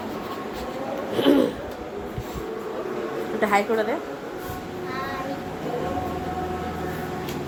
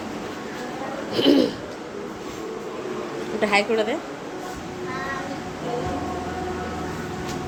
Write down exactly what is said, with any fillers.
ওটা হাই করে দে।